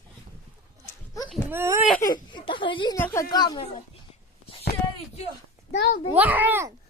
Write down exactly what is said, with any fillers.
Та ходіть на камеру. Ще йде. Ван!